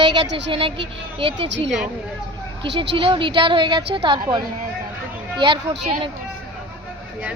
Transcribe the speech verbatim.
হয়ে গেছে, সে নাকি এতে ছিল, কিসে ছিল, রিটায়ার হয়ে গেছে, তারপরে এয়ারফোর্সে নাকি